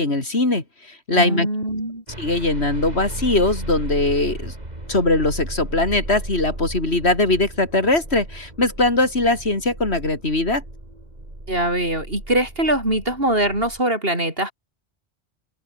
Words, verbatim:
en el cine. La imaginación Ah. sigue llenando vacíos donde sobre los exoplanetas y la posibilidad de vida extraterrestre, mezclando así la ciencia con la creatividad. Ya veo. ¿Y crees que los mitos modernos sobre planetas